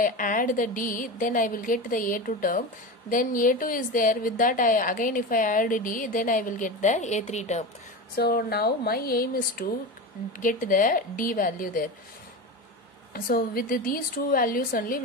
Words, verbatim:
I add the D, then I will get the A two term. Then A two is there, with that I again if I add D, then I will get the A three term. So now my aim is to get the D value there. So with these two values only